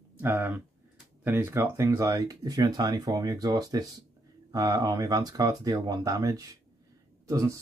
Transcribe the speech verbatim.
Um, then he's got things like, if you're in tiny form, you exhaust this uh, army advance card to deal one damage. Doesn't